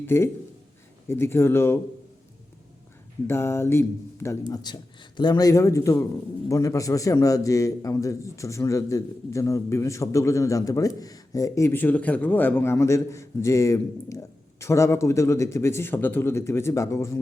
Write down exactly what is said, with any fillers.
এদিকে হলো ডালিম ডালিম আচ্ছা, তাহলে আমরা এইভাবে যুক্ত বর্ণের পাশাপাশি আমরা যে আমাদের ছোটো ছোটোদের যেন বিভিন্ন শব্দগুলো যেন জানতে পারে এই বিষয়গুলো খেয়াল করবো। এবং আমাদের যে ছড়া বা কবিতাগুলো দেখতে পেয়েছি, শব্দার্থগুলো দেখতে পেয়েছি, বাক্য গঠন